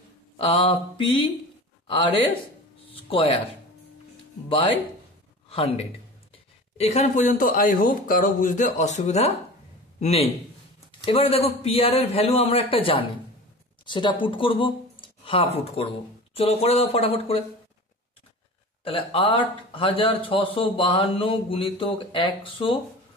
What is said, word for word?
P R S square by hundred. এখানে পর্যন্ত I hope কারো বুঝতে অসুবিধা নেই। এবারে দেখো পি আর এর ভ্যালু আমরা একটা জানি, সেটা পুট করব, হাফ পুট করব। চলো করে দাও ফটাফট করে। তাহলে আট হাজার ছশো বাহান্ন গুণিতক একশো